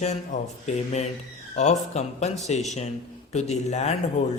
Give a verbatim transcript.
of payment of compensation to the landholder